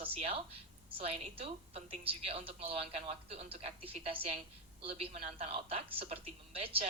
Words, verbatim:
sosial. Selain itu, penting juga untuk meluangkan waktu untuk aktivitas yang lebih menantang otak, seperti membaca,